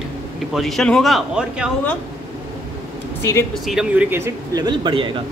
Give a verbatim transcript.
Deposition होगा और क्या होगा, सीरम यूरिक एसिड लेवल बढ़ जाएगा।